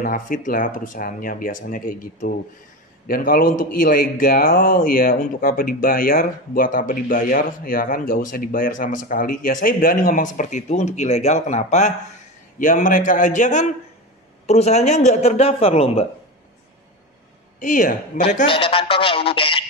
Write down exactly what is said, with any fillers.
benefit lah perusahaannya, biasanya kayak gitu. Dan kalau untuk ilegal ya untuk apa dibayar, buat apa dibayar, ya kan nggak usah dibayar sama sekali. Ya saya berani ngomong seperti itu untuk ilegal. Kenapa? Ya mereka aja kan perusahaannya nggak terdaftar loh Mbak. Iya, mereka ada kantongnya juga ya.